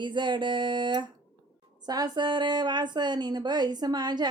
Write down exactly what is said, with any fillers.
जड सासर वासनीन बैस माझ्या